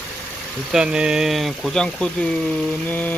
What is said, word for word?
일단은 고장 코드는